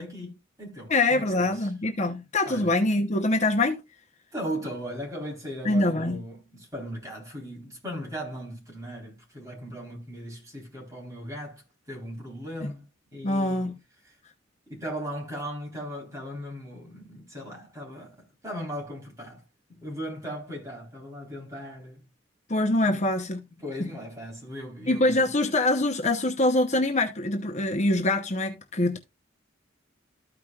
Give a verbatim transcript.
aqui. Então, é, é verdade. Então, está tudo olha, bem e tu também estás bem? Estou, estou. Olha, acabei de sair agora do, do supermercado. Fui do supermercado, não do veterinário, porque fui lá comprar uma comida específica para o meu gato, que teve um problema. E oh. estava lá um cão e estava, estava mesmo, sei lá, estava, estava mal comportado. O dono estava, coitado, estava lá a tentar... Pois, não é fácil. Pois, não é fácil. Eu, eu, e depois eu... assusta, assusta, assusta os outros animais, e os gatos, não é? Que